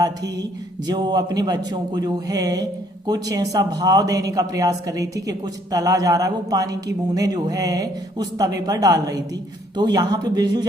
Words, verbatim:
साथ ही जो अपने बच्चों को जो है कुछ ऐसा भाव देने का प्रयास कर रही थी कि कुछ तला जा रहा है, वो पानी की बूंदें जो है उस तवे पर डाल रही थी। तो यहाँ पे बिरजू